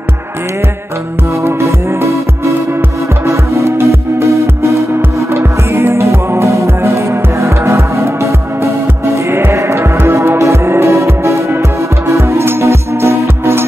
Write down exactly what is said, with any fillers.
Yeah, I know it. You won't let me down. Yeah, I know it.